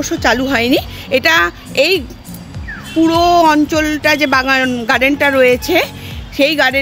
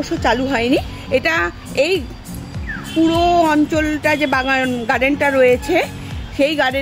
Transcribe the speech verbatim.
চালু হয়নি। এটা এই পুরো অঞ্চলটা যে বাগান গার্ডেনটা রয়েছে সেই গার্ডেন